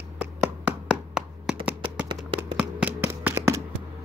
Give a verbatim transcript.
(no speech)